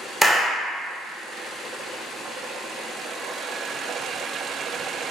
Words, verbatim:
(no speech)